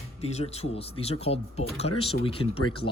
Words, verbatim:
These are tools. These are called bolt cutters, so we can break